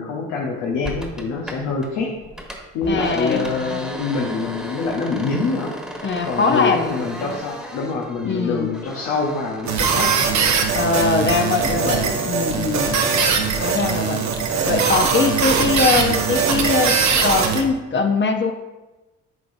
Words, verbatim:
không canh được thời gian thì nó sẽ hơi khác. Như à. vậy mình với lại nó bị dính nữa. À, khó làm. Mình cho sâu, đúng rồi, mình ừ. đường cho sâu vào mình ờ, ra vậy ra vậy. Ừ. Vậy còn cái cái cái cái cái còn cái mang vô